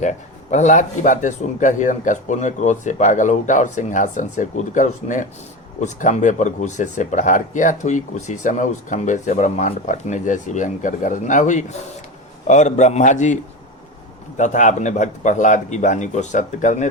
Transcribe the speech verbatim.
प्रहलाद की बातें सुनकर हिरण्यकशिपु ने क्रोध से पागल हो उठा और सिंहासन से कूदकर उसने उस खंभे पर घूसे से प्रहार किया। ठीक उसी समय उस खंभे से ब्रह्मांड फटने जैसी भयंकर गर्जना हुई और ब्रह्मा जी तथा अपने भक्त प्रहलाद की वाणी को सत्य करने